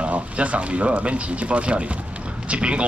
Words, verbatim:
吼，这送去好啊，免钱，这包请你，一瓶五